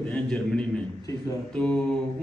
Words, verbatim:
हैं जर्मनी में, ठीक है। तो